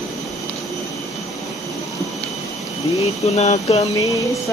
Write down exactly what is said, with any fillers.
Dito na kami sa